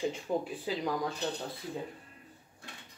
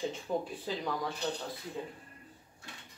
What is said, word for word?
Seja pouco, seja uma amostra só, filha.